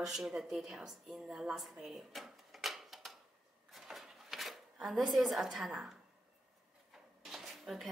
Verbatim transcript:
I'll show you the details in the last video. And this is antenna. Okay.